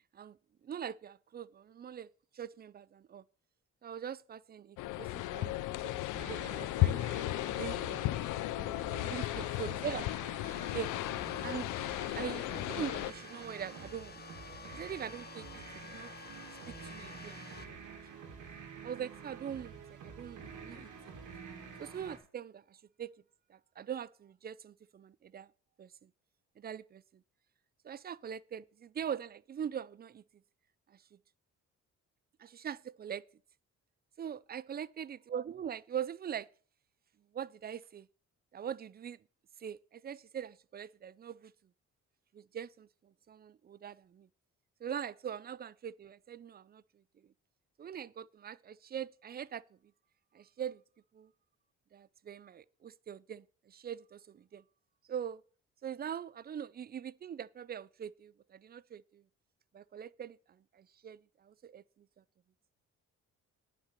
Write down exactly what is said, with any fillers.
and not like we are close, but more like church members and all. So I was just passing it. I was trying to bring bring food so that they and I think I should know where that I don't. I said if I don't take it, you will not speak to me again. I was like, so I don't want, like I don't want, I'm not eating. So someone had to tell me that I should take it, that I don't have to reject something from an elder person, elderly person. So I should have collected. The girl was like, even though I would not eat it, I should I should sha still collect it. So I collected it. It was even like it was even like what did I say? That what did we say? I said she said I should collect it. That it's not good to reject something from someone older than me. So it's not like so I'm not gonna throw it away. I said no, I'll not throw it away. So when I got to match, I shared I had that of it. I shared with people that were in my hostel then. I shared it also with them. So so it's now I don't know. You, you will think that probably I will throw it away, but I did not throw it away. But I collected it and I shared it. I also ate little out of it.